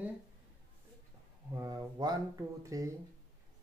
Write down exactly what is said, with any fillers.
one two three